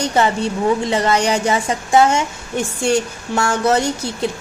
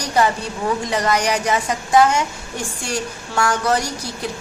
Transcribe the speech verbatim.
का भी भोग लगाया जा सकता है। इससे माँ गौरी की कृपा